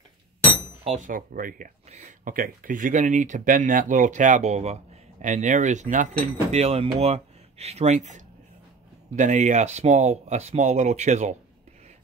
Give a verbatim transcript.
Also right here. Okay, because you're going to need to bend that little tab over. And there is nothing feeling more strength than a uh, small, a small little chisel.